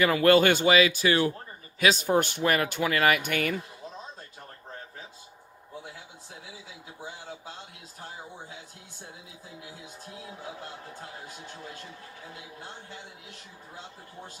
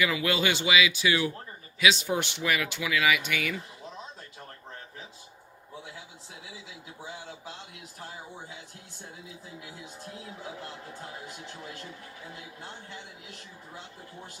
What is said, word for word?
going to will his way to his first win of twenty nineteen. What are they telling Brad, Vince? Well, they haven't said anything to Brad about his tire, or has he said anything to his team about the tire situation, and they've not had an issue throughout the course of